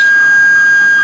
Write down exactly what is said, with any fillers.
(no speech)